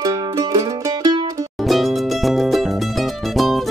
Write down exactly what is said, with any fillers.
(no speech)